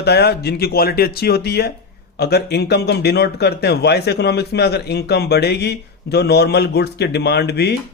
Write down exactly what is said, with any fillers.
बताया जिनकी क्वालिटी अच्छी होती है। अगर इनकम को हम डिनोट करते हैं वॉइस इकोनॉमिक्स में, अगर इनकम बढ़ेगी जो नॉर्मल गुड्स की डिमांड भी